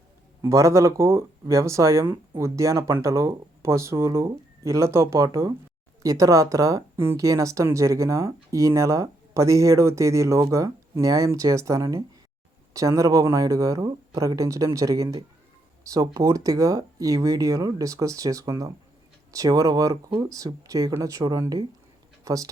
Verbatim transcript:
వరదలకు వ్యవసాయం, ఉద్యాన పంటలు, పశువులు, ఇళ్లతో పాటు ఇతరత్రా ఇంకే నష్టం జరిగినా ఈ నెల పదిహేడవ తేదీలోగా న్యాయం చేస్తానని చంద్రబాబు నాయుడు గారు ప్రకటించడం జరిగింది. సో పూర్తిగా ఈ వీడియోలో డిస్కస్ చేసుకుందాం. చివరి వరకు స్కిప్ చేయకుండా చూడండి. ఫస్ట్